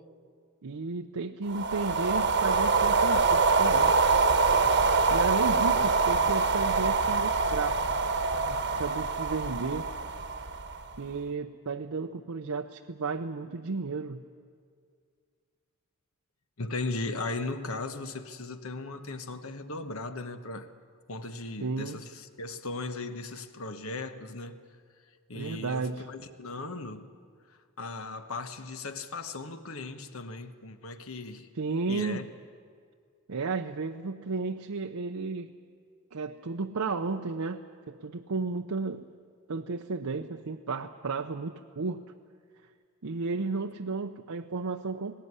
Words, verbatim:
e tem que entender e saber o que é. E além disso, tem que aprender a se mostrar, saber se vender, porque está lidando com projetos que valem muito dinheiro. Entendi. Aí, no caso, você precisa ter uma atenção até redobrada, né, para conta de, Sim. dessas questões aí, desses projetos, né? E eu fico Verdade. imaginando a parte de satisfação do cliente também, como é que, que é. Sim, é, às vezes o cliente ele quer tudo para ontem, né? Quer tudo com muita antecedência, assim, pra- prazo muito curto, e eles não te dão a informação completa.